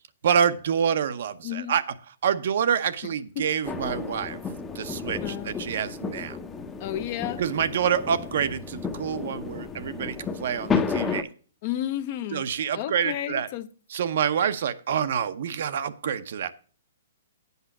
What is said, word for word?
But our daughter loves it. Mhm. I our daughter actually gave my wife the Switch Uh-huh. that she has now. Oh, yeah? 'Cause my daughter upgraded to the cool one where everybody can play on the T V. So Mhm. she upgraded to Okay, that. so So my wife's like, "Oh, no, we gotta upgrade to that."